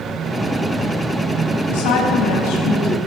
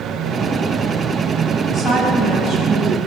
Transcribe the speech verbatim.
Silent match.